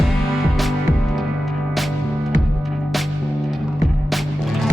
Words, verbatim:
(no speech)